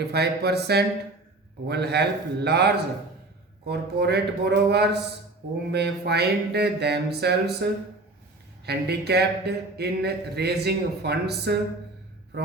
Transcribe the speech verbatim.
five percent will help large corporate borrowers who may find themselves handicapped in raising funds